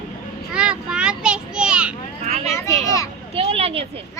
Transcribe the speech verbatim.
હા ભાવે છે ભાવે છે કેવું લાગે છે